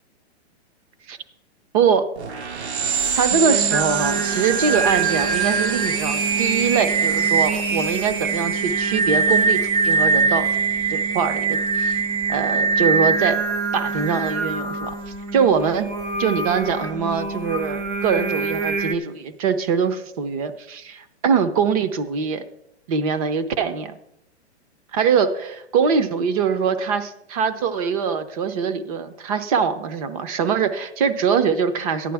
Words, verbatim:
不，他这个时候哈、其实这个案件应该是历史上第一类，就是说我们应该怎么样去区别功利主义和人道主义这一块儿的一个，呃，就是说在法庭上的运用是吧？就是我们就你刚才讲什么，就是个人主义还是集体主义，这其实都属于功利主义里面的一个概念。它这个功利主义就是说它，它作为一个哲学的理论，它向往的是什么？什么是？其实哲学就是看什么